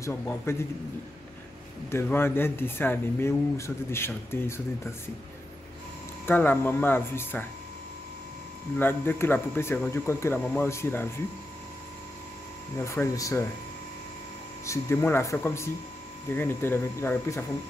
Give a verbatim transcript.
Bon, on peut dire devant un dessin animé où ils sont de chanter, ils sont de danser. Quand la maman a vu ça, la, dès que la poupée s'est rendue compte que la maman aussi l'a vu, mes frères et sœurs, ce démon l'a fait comme si de rien n'était. Il a repris sa forme